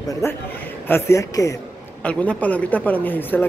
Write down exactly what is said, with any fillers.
¿verdad? Así es que, algunas palabritas para mi Gisela.